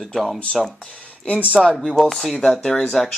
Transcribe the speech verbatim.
the dome. So inside we will see that there is actually